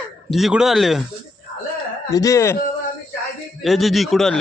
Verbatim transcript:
दीदी कुठं आले दीदी ए दीदी कुठं आले